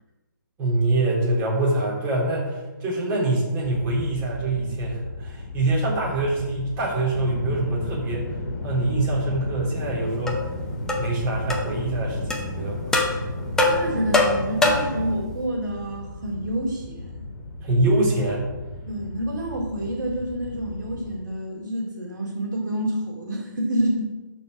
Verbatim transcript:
你也这聊不惨，对啊，那就是那你那你回忆一下，就以前以前上大学的时大学的时候有没有什么特别让你印象深刻？现在有时候没事拿出来回忆一下的事情有没有？大学的时候，大学我过得很悠闲。很悠闲。对，能够让我回忆的就是那种悠闲的日子，然后什么都不用愁的。